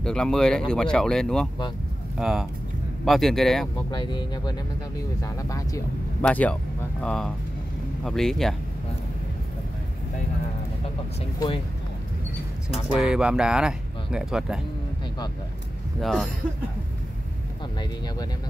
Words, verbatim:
Được năm mươi đấy, từ mặt chậu lên đúng không? Vâng. À, bao tiền cái đấy em? Mộc này thì nhà vườn em đang giao lưu với giá là ba triệu. ba triệu. Vâng. À, hợp lý nhỉ? Vâng. Đây là một tác phẩm xanh quê. Xanh quê bám đá này, vâng. Nghệ thuật này. Thành phẩm rồi. Rồi. Tác phẩm này thì nhà vườn em đang